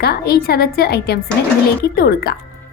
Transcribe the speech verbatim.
ഈ ചതച്ച ഐറ്റംസിനെ ഇതിലേക്ക് ഇട്ട് കൊടുക്കുക.